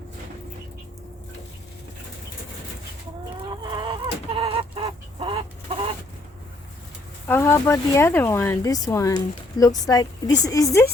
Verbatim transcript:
Oh, how about the other one? This one looks like this. Is this